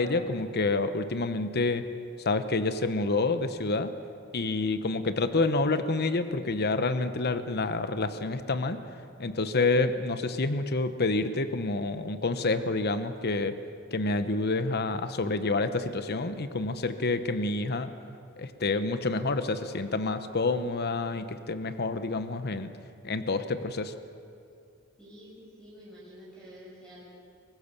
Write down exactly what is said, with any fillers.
ella, como que últimamente sabes que ella se mudó de ciudad y como que trato de no hablar con ella porque ya realmente la, la relación está mal. Entonces, no sé si es mucho pedirte como un consejo, digamos, que, que me ayudes a, a sobrellevar esta situación y cómo hacer que, que mi hija esté mucho mejor, o sea, se sienta más cómoda y que esté mejor, digamos, en, en todo este proceso. Sí, sí, sí, me imagino que debe ser